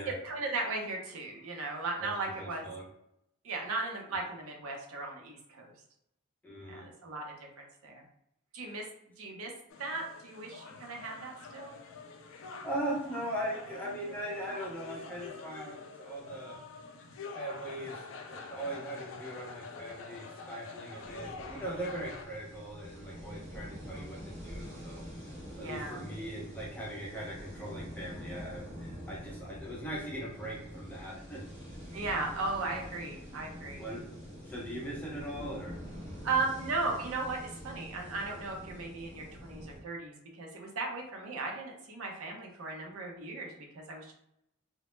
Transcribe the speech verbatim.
It's kinda that way here too, you know, like not That's like it that's was fun. yeah, not in the like in the Midwest or on the East Coast. Yeah, Mhm. there's a lot of difference there. Do you miss do you miss that? Do you wish you kinda had that still? Uh, no, I I mean, I I don't know, I kind of found all the families always having to be around, like, family stifling a bit. You know, they're very critical and, like, always trying to tell you what to do, so, at least for Yeah. me, it's like having a kinda controlling family, I I just I it was nice to get a break from that. Yeah, oh, I agree, I agree. What so do you miss it at all, or Um, no, you know what? It's funny, and I don't know if you're maybe in your twenties or thirties because it was that way for me. I didn't see my family for a number of years because I was